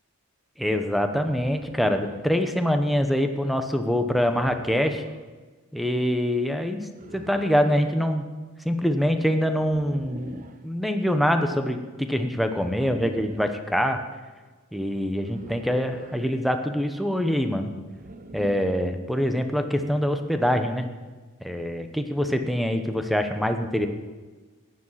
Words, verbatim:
Exatamente, cara. Três semaninhas aí pro nosso voo para Marrakech. E aí você tá ligado, né? A gente não simplesmente ainda não nem viu nada sobre o que que a gente vai comer, onde é que a gente vai ficar. E a gente tem que a- agilizar tudo isso hoje aí, mano. É, por exemplo, a questão da hospedagem, né? É, o que que você tem aí que você acha mais interessante?